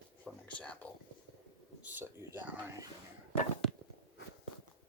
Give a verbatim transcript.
for an example. Set you down right here.